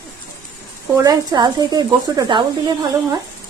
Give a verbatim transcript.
পোলার চাল থেকে গোস্তটা ডাবল দিলে ভালো হয়।